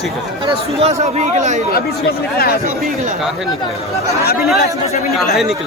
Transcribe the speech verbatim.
ठीक है। अरे सुबह से अभी निकला है, अभी सुबह से निकला है, अभी निकला है, काहे निकलेगा, अभी निकला, सुबह से अभी निकला है, निकला